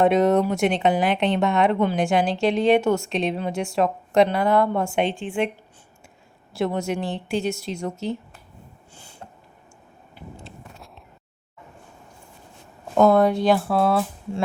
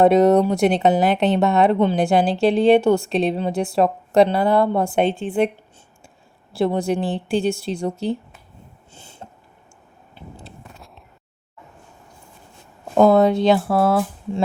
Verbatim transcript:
और मुझे निकलना है कहीं बाहर घूमने जाने के लिए, तो उसके लिए भी मुझे स्टॉक करना था बहुत सारी चीज़ें जो मुझे नीड थी जिस चीज़ों की। और यहाँ